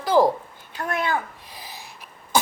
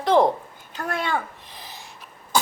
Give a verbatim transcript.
또 향아향